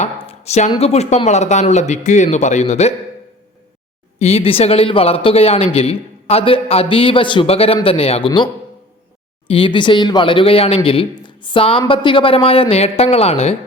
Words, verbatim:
ശംഖുപുഷ്പം വളർത്താനുള്ള ദിക്ക് എന്ന് പറയുന്നത്. ഈ ദിശകളിൽ വളർത്തുകയാണെങ്കിൽ അത് അതീവ ശുഭകരം തന്നെയാകുന്നു. ഈ ദിശയിൽ വളരുകയാണെങ്കിൽ സാമ്പത്തികപരമായ നേട്ടങ്ങളാണ്